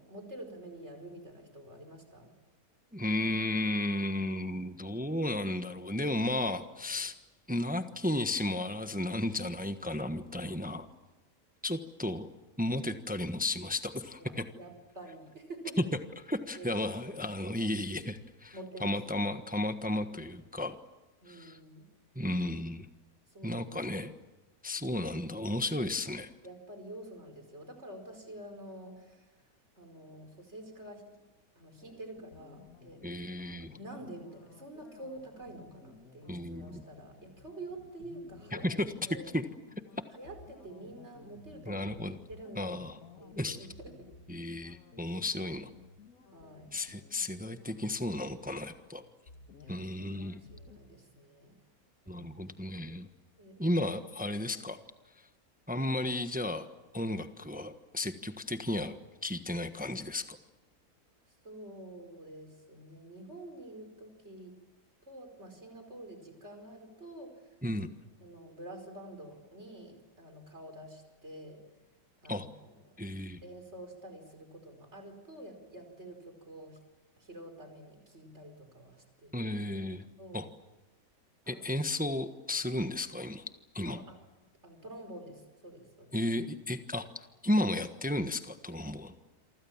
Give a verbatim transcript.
モテるためにやるみたいな人がありました？うーん、どうなんだろう。でもまあ、なきにしもあらずなんじゃないかなみたいな。ちょっとモテたりもしました。やっぱりいや、まあ、あの、いえいえ。モテたまたま、たまたまというか、うん、うん、なんかそう。ね、そうなんだ。面白いですね。やっぱり要素なんですよ。だから私あのあのそう政治家がひあの引いてるから、ええなんでみたいな、そんな教養高いのかなってー、え質問したら、いや教養っていうか流行ってて流行っててみんなモテるためになるほど。やってるんだよああ、っていうええ面白いな。はせ、世代的にそうなのかな、やっぱ。うい。いやそうかーん、もしれないですね。なるほどね。え今、あれですか。あんまりじゃあ音楽は積極的には聴いてない感じですか？そうですね。日本にいる時と、まあ、シンガポールで時間があると、うん。あのブラスバンドにあの顔出してああ、のええ演奏したりすることもあると、や、やってる曲をひ拾うために聴いたりとかはしてるんですけええあ、ど、え、演奏するんですか今？今。あああのトロンボーンです。そうですそうです。えええ、あ、今もやってるんですかトロンボーン？